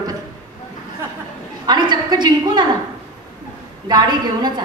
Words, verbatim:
आणि चक्क जिंकून आला, गाडी घेऊनच आला.